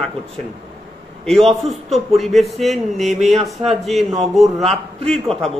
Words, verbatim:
করছেন। এই অসুস্থ পরিবেশে নেমে আসা যে নগর রাত্রির কথা